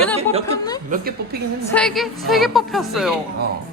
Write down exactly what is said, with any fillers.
몇 개, 몇 개, 몇 개 뽑히긴 했는데 세 개? 세 개 뽑혔어요. 어.